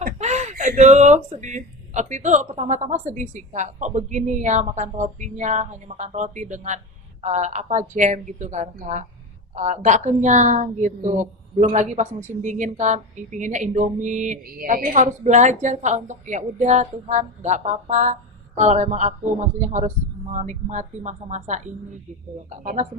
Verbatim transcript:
Aduh, sedih. Waktu itu pertama-tama sedih sih Kak. Kok begini ya makan rotinya hanya makan roti dengan uh, apa jam gitu kan Kak. Uh, nggak kenyang gitu. Hmm. Belum lagi pas musim dingin kan, pinginnya Indomie. Iya, Tapi iya. harus belajar Kak untuk ya udah Tuhan nggak apa-apa. Kalau memang aku maksudnya harus menikmati masa-masa ini gitu loh Kak. Karena